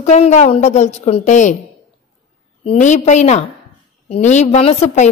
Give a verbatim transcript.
సుఖంగా ఉండదలుచుకుంటే నీ పైన నీ మనసు పైన